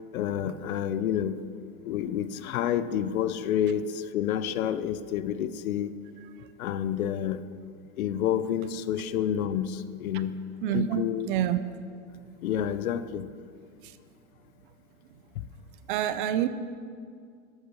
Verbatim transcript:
uh, uh, you know, with, with high divorce rates, financial instability, and uh, evolving social norms. You know, people, Yeah. yeah, exactly. Uh, and